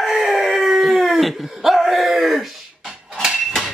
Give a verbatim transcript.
Aish!